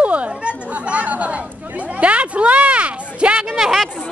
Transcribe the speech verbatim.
That's last. Jack in the Hex is